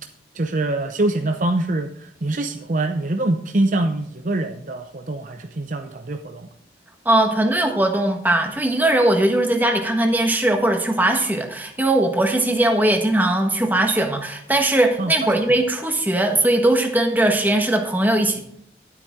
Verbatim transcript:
就是休闲的方式，你是喜欢，你是更偏向于一个人的活动，还是偏向于团队活动啊？呃，团队活动吧，就一个人，我觉得就是在家里看看电视或者去滑雪，因为我博士期间我也经常去滑雪嘛。但是那会儿因为初学，所以都是跟着实验室的朋友一起。